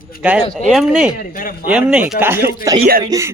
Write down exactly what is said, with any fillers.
કાલ એમ નહીં એમ નહીં કાલ તૈયારી